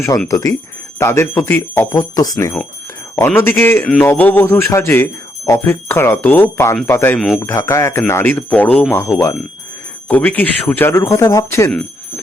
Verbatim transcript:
সন্ততি তাদের প্রতি অপত্য স্নেহ। অন্যদিকে নববধূ সাজে অপেক্ষারত পান পাতায় মুখ ঢাকা এক নারীর পরম আহ্বান। কবি কি সুচারুর কথা ভাবছেন?